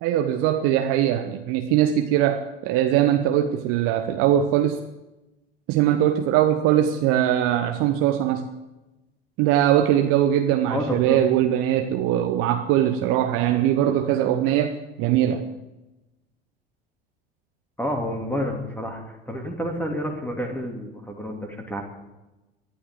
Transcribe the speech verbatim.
ايوه بالظبط، دي حقيقة. يعني في ناس كتيرة، آه، زي ما انت قلت في ال- في الاول خالص، زي ما انت قلت في الاول خالص، آه، عصام صوصة مثلا، ده واكل الجو جدا مع اه طب الشباب اه والبنات و- ومع الكل بصراحة. يعني ليه برضه كذا أغنية جميلة. اه هو فايرال بصراحة. طب انت مثلا ايه رأيك في مجال المهرجانات ده بشكل عام؟